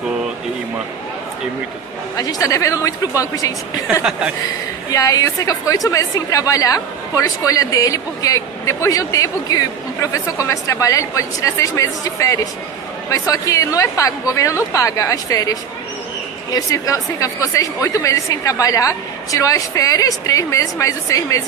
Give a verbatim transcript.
E uma, e muito. A gente tá devendo muito pro banco, gente. E aí o Seca ficou oito meses sem trabalhar, por escolha dele, porque depois de um tempo que um professor começa a trabalhar, ele pode tirar seis meses de férias. Mas só que não é pago, o governo não paga as férias. E o Seca ficou seis, oito meses sem trabalhar, tirou as férias, três meses mais os seis meses